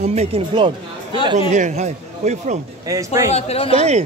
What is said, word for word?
I'm making a vlog from here. Hi. Where are you from? Uh, Spain. Spain.